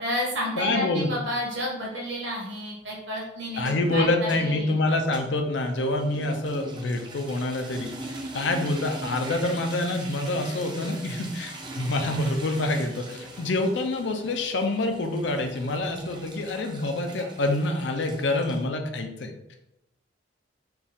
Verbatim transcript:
तर सांगता काय येणार नाही बोलू? बाबा जग बदललेलं आहे, काही कळत नाही काही नेमकं काय बोलत नाही. मी चाललंय. तुम्हाला सांगतोच ना, जेव्हा मी असं भेटतो कोणाला तरी, काय बोलता अर्धा तर माझं आहे ना, माझं असं होतं ना, की मला भरपूर राग येतो. जेवताना बसलोय शंभर फोटो काढायचे. मला असं होतं, की अरे बाबा ते अन्न आलंय, गरम आहे, मला खायचंय.